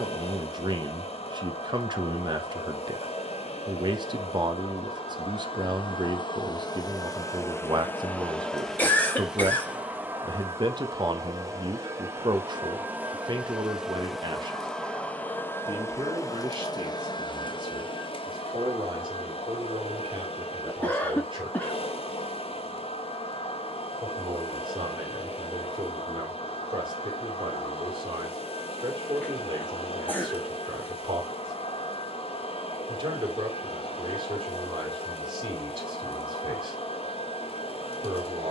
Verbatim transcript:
only a dream, she had come to him after her death. Her wasted body, with its loose brown grave clothes giving off an odor of wax and rosewood, her breath, that had bent upon him, mute, reproachful, a faint odor of wedded ashes. The Imperial British States, he answered, was polarizing the Holy Roman Catholic and Apostolic Church. Up along the side, and the little filled mouth, pressed thickly buttoned on both sides, stretched forth his legs and began to circle track of pockets. He turned abruptly, his grey searching eyes from the sea to Stephen's face. Her